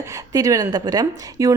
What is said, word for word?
Thiruvananthapuram.